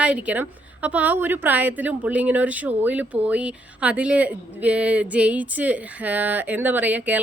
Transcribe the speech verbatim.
ആയിരിക്കണം. അപ്പോൾ ആ ഒരു പ്രായത്തിലും പുള്ളി ഇങ്ങനെ ഒരു ഷോയിൽ പോയി അതിൽ ജയിച്ച് എന്താ പറയുക കേരള